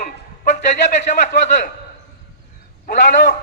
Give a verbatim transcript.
पण त्याच्यापेक्षा महत्वाचं मुलांनो